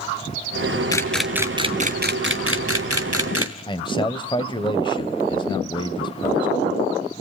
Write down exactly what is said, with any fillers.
I am satisfied your ladyship has not waived this promise.